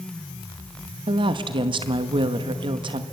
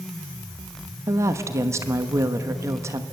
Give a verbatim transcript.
I laughed against my will at her ill temper.